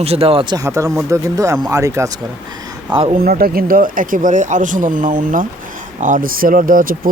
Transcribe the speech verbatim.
অংশ দেওয়া আছে, হাতার মধ্যেও কিন্তু আরই কাজ করা। আর ওড়নাটা কিন্তু একেবারে আরও সুন্দর না ওড়না। আর সেলোয়ার দেওয়া হচ্ছে